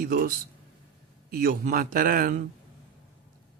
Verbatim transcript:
y os matarán